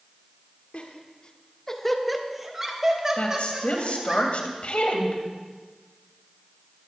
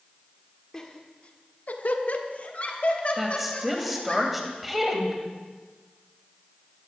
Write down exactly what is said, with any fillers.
That stiff-starched pig!